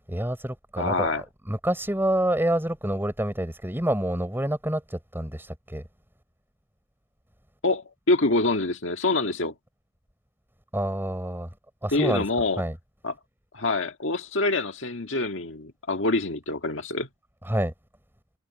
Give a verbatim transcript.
エアーズロックか、なんはか昔はエアーズロック登れたみたいですけど、今もう登れなくなっちゃったんでしたっけ？い。お、よくご存知ですね。そうなんですよ。あー、あ、っていうそうなんですか。はのも、い。あ、はい。オーストラリアの先住民、アボリジニってわかります？はい。